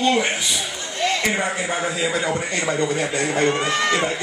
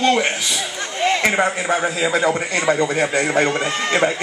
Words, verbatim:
Lewis. Anybody, anybody right here? Anybody over there? Anybody over there? Anybody over there? Anybody?